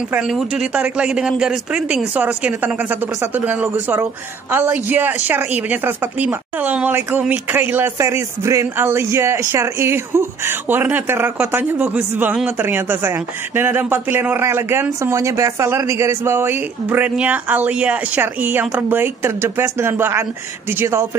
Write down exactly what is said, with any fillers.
Friendly Wujud ditarik lagi dengan garis printing. Swarovski yang ditanamkan satu persatu dengan logo Swaro Alaya Syar'i banyak seratus empat puluh lima. Assalamualaikum, Mikaela series brand Alaya Syar'i. Warna terakotanya bagus banget ternyata sayang. Dan ada empat pilihan warna elegan, semuanya best seller di garis bawahi. Brandnya Alaya Syar'i yang terbaik, terdepes dengan bahan digital print.